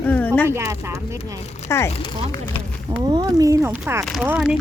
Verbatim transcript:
เออนั่นยาสามเม็ดไงใช่พร้อมกันเลยโอ้มีขนมฝากอ๋อนี่